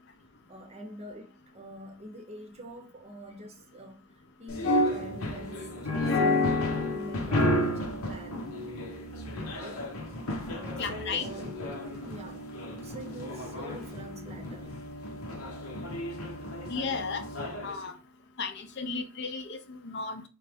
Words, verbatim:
uh, and uh, it uh, in the age of uh, just uh, teenage and even just uh, like uh, reaching ten. Uh, Yeah, there right. is yeah, it's a huge uh, difference later. Yes, uh, financial literacy is not